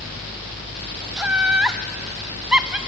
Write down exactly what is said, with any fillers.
(no speech)